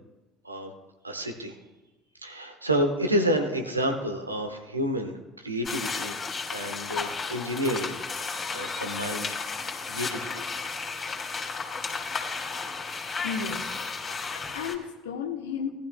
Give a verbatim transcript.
of a city. So it is an example of human creativity and uh, engineering uh, combined beautifully. Hmm. And Stonehenge